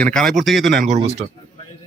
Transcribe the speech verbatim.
এখানে কানাইপুর থেকেই তো নেন গরু গোশত।